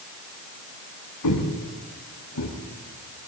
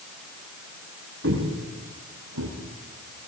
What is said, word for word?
(no speech)